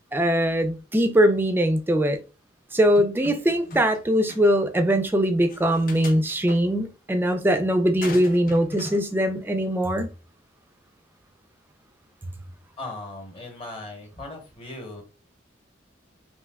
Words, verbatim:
a deeper meaning to it. So, do you think tattoos will eventually become mainstream enough that nobody really notices them anymore? Um, in my point of view,